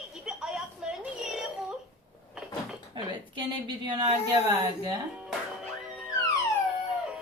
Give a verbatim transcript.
gibi ayaklarını yere vur. Evet, gene bir yönerge verdi.